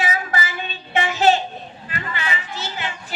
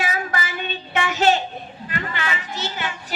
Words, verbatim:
नाम बानरिका है। हम आज की कक्षा